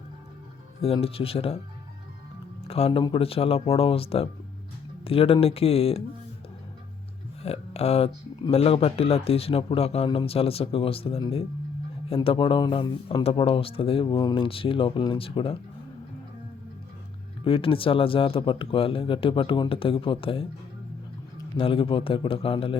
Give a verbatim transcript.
ఇదిగోండి చూసారా, కాండం కూడా చాలా పొడవు వస్తాయి. తీయడానికి మెల్లగా పట్టి ఇలా తీసినప్పుడు ఆ కాండం చాలా చక్కగా వస్తుందండి. ఎంత పొడవు అంత పొడవు వస్తుంది భూమి నుంచి, లోపల నుంచి కూడా. వీటిని చాలా జాగ్రత్త పట్టుకోవాలి, గట్టిగా పట్టుకుంటే తెగిపోతాయి, నలిగిపోతాయి కూడా కాండాలు.